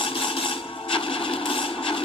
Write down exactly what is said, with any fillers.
(no speech)